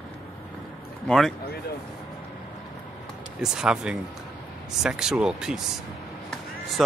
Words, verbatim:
Morning. How are you doing? Is having sexual peace.